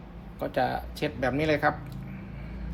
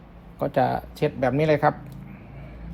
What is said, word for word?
ก็จะเช็ดแบบนี้เลยครับ